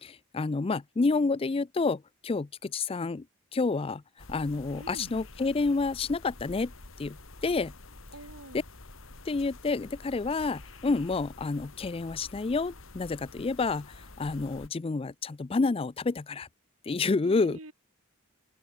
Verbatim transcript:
あの、ま、日本語で言うと、「今日菊池さん、今日は、あの、足の痙攣はしなかったね」って言って、うん。でって言って、で、彼は、「うん、もう、あの、痙攣はしないよ。なぜかと言えば、あの、自分はちゃんとバナナを食べたから」っていう